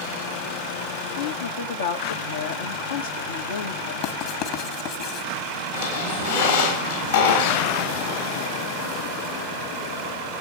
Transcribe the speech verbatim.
You can think about the hair and constantly warming it.